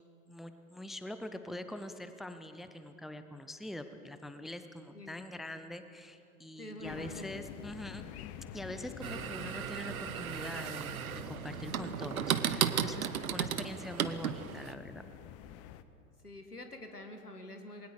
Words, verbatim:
muy, muy chulo porque pude conocer familia que nunca había conocido, porque la familia es como tan Sí, grande sí, y, es y a muy grande. veces, ujú, y a veces como que uno no tiene la oportunidad de, de compartir con todos. Entonces fue una experiencia muy bonita, la verdad. Sí, fíjate que también mi familia es muy grande.